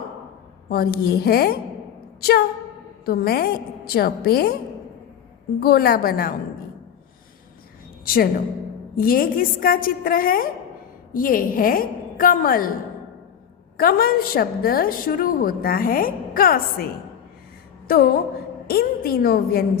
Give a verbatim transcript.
और ये है च, तो मैं च पे गोला बनाऊंगी। चलो, ये किसका चित्र है? ये है कमल। कमल शब्द शुरू होता है क से। तो इन तीनों व्यंजन